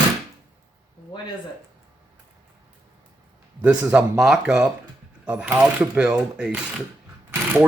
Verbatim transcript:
What is it? This is a mock-up of how to build a